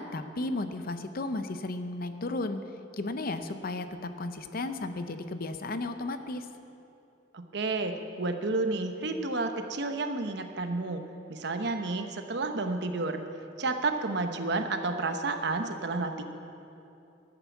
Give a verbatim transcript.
tapi motivasi tuh masih sering naik turun. Gimana ya supaya tetap konsisten sampai jadi kebiasaan yang otomatis? Oke, buat dulu nih ritual kecil yang mengingatkanmu. Misalnya nih, setelah bangun tidur, catat kemajuan atau perasaan setelah latihan.